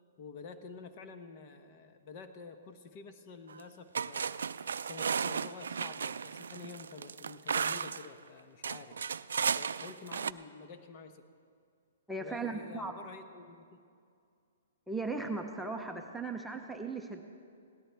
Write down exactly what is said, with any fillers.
وبدات ان انا فعلا آه، بدات كورس فيه، بس للاسف آه، كانت اللغه صعبه، بس انا هي متم- متجمده كده، فمش عارف. حاولت معاها ما جاتش معايا سكه. هي فعلا فهي صعبة. عباره هي. هي رخمة بصراحة، بس أنا مش عارفة إيه اللي شد